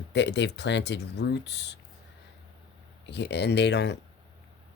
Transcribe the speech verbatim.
they, they've planted roots, and they don't